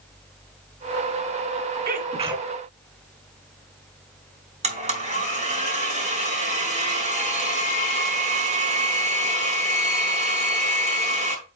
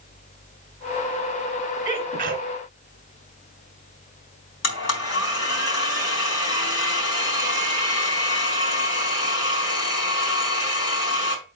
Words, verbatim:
(no speech)